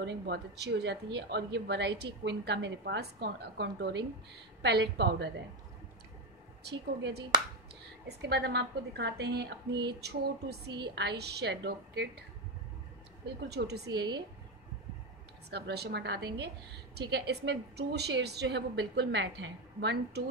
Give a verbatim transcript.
Contouring बहुत अच्छी हो जाती है। और ये वैरायटी क्वीन का मेरे पास कंटूरिंग पैलेट पाउडर है। ठीक हो गया जी। इसके बाद हम आपको दिखाते हैं अपनी ये छोटू सी आई शेडो किट, बिल्कुल छोटू सी है ये। इसका ब्रश हम हटा देंगे, ठीक है। इसमें टू शेड्स जो है वो बिल्कुल मैट हैं, वन टू